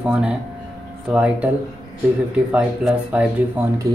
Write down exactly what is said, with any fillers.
phone है तो itel P fifty five plus five G phone की